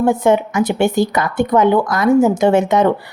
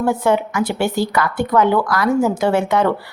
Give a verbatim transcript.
Sir అని చెప్పేసి కార్తిక్ వాళ్ళు ఆనందంతో వెళ్తారు.